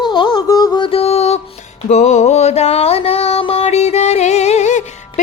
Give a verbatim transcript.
ಹೋಗುವುದು ಗೋದಾನ ಮಾಡಿದರೆ